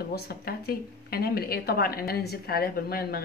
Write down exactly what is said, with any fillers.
الوصفه بتاعتي هنعمل ايه. طبعا انا نزلت عليها بالميه المغليه